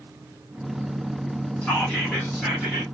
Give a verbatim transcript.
Our team is sending it.